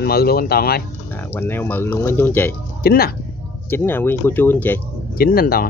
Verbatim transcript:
Mừ luôn anh Toàn ơi. À, hoành eo mừ luôn anh chú anh chị. Chín à? Chín à nguyên cô chú anh chị. Chín anh Toàn.